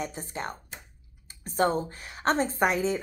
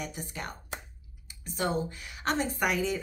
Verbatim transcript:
at the scalp. So I'm excited.